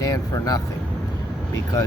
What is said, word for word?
stand for nothing, because